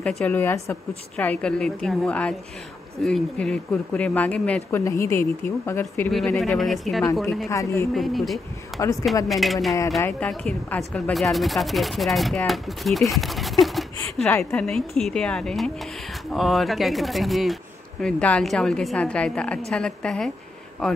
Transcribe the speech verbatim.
का चलो यार सब कुछ ट्राई कर लेती हूँ आज। फिर कुरकुरे मांगे, मैं को नहीं दे रही थी वो, मगर फिर भी मैंने ज़बरदस्ती मांग के खा लिए कुरकुरे। और उसके बाद मैंने बनाया रायता। खीर आजकल बाज़ार में काफ़ी अच्छे रायते खीरे रायता नहीं खीरे आ रहे हैं। और क्या कहते हैं, दाल चावल के साथ रायता अच्छा लगता है।